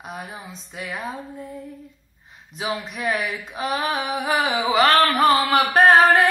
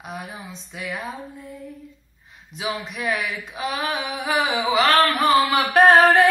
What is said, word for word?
I don't stay out late, don't care to go, I'm home about it.